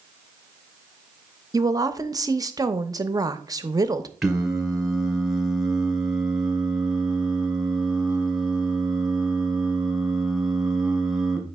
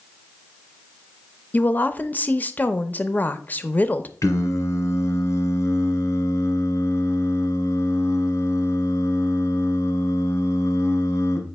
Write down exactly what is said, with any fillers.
You will often see stones and rocks riddled